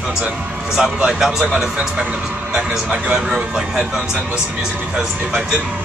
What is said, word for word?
headphones in, because I would like, that was like my defense mechanism. mechanism. I'd go everywhere with like headphones in, listen to music, because if I didn't,